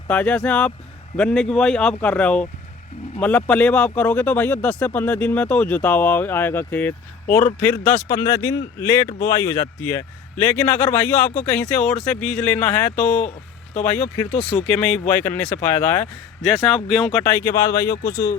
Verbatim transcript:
सकता है। जैसे आप गन्ने की बुआई आप कर रहे हो, मतलब पलेवा आप करोगे तो भैया दस से पंद्रह दिन में तो जुता हुआ आएगा खेत, और फिर दस पंद्रह दिन लेट बुआई हो जाती है। लेकिन अगर भाइयों आपको कहीं से और से बीज लेना है तो तो भाइयों फिर तो सूखे में ही बुआई करने से फ़ायदा है। जैसे आप गेहूं कटाई के बाद भाइयों कुछ